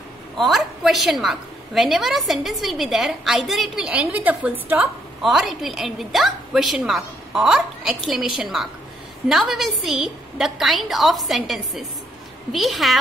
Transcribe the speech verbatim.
or question mark. Whenever a sentence will be there, either it will end with a full stop or it will end with the question mark or exclamation mark. Now we will see the kind of sentences. We have